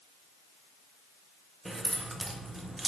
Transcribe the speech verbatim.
(no speech)